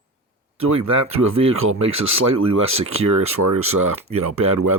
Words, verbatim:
Doing that to a vehicle makes it slightly less secure as far as, uh, you know, bad weather.